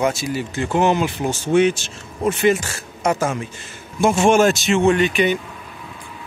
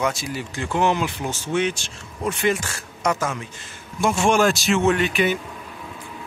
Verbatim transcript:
غاتي اللي قلت لكم الفلو سويتش والفلتر اطامي. دونك فوالا هادشي هو اللي كاين